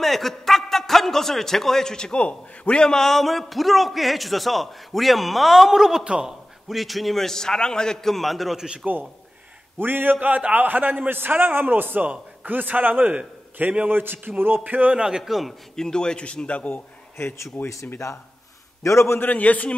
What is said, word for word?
그 딱딱한 것을 제거해 주시고 우리의 마음을 부드럽게 해 주셔서 우리의 마음으로부터 우리 주님을 사랑하게끔 만들어 주시고 우리가 하나님을 사랑함으로써 그 사랑을 계명을 지킴으로 표현하게끔 인도해 주신다고 해주고 있습니다. 여러분들은 예수님